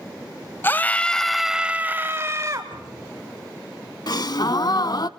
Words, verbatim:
Ah!